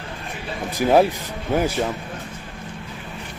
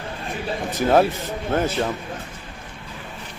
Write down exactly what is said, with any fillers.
خمسين ألف ماشي يا عم.